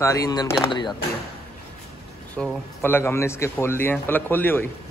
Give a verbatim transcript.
सारी इंजन के अंदर ही जाती है। सो so, पलग हमने इसके खोल लिए हैं। पलग खोल लिए भाई।